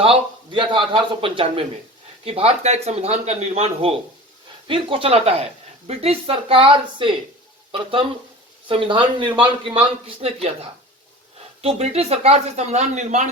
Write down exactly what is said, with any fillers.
दिया था अठारह सौ पंचानवे में कि भारत का एक संविधान का निर्माण हो। फिर क्वेश्चन आता है, ब्रिटिश सरकार से प्रथम संविधान निर्माण की मांग किसने किया था? तो ब्रिटिश सरकार से संविधान निर्माण